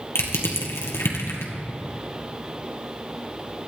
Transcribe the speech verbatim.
(no speech)